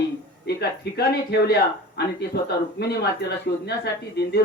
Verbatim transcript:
एका ठिकाणी ठेवल्या आणि ते स्वतः रुक्मिणी मातेला शोधण्यासाठी दिंडी